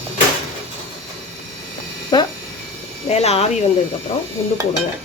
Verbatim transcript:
இப்போ மேலே ஆவி வந்ததுக்கப்புறம் குண்டு போடுங்க.